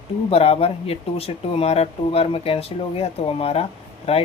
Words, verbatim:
to बराबर ये to से टू हमारा टू बार में कैंसिल हो गया, तो हमारा